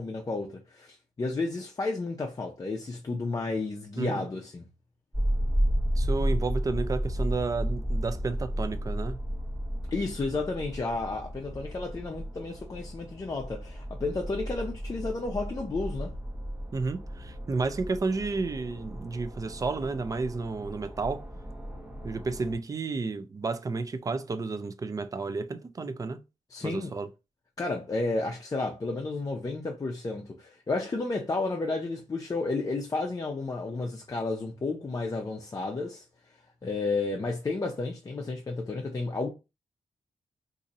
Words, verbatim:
combina com a outra. E às vezes isso faz muita falta, esse estudo mais guiado, hum. assim. Isso envolve também aquela questão da, das pentatônicas, né? Isso, exatamente. A, a pentatônica, ela treina muito também o seu conhecimento de nota. A pentatônica, ela é muito utilizada no rock e no blues, né? Uhum. Mais em questão de, de fazer solo, né? Ainda mais no, no metal. Eu já percebi que basicamente quase todas as músicas de metal ali é pentatônica, né? Sim. Fazer solo. Cara, é, acho que, sei lá, pelo menos noventa por cento. Eu acho que no metal, na verdade, eles puxam... Eles fazem alguma, algumas escalas um pouco mais avançadas. É, mas tem bastante, tem bastante pentatônica. Tem algo